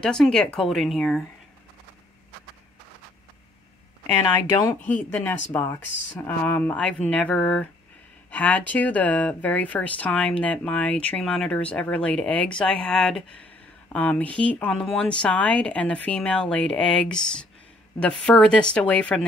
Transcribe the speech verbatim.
It doesn't get cold in here. And I don't heat the nest box. Um, I've never had to. The very first time that my tree monitors ever laid eggs, I had um, heat on the one side, and the female laid eggs the furthest away from the